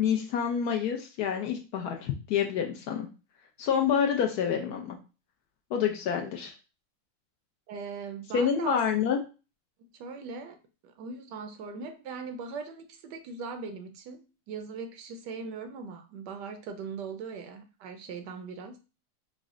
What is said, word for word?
Nisan, Mayıs yani ilkbahar diyebilirim sana. Sonbaharı da severim ama. O da güzeldir. Eee, ben de Senin var aslında mı? şöyle, o yüzden sordum. Hep yani baharın ikisi de güzel benim için. Yazı ve kışı sevmiyorum ama bahar tadında oluyor ya her şeyden biraz.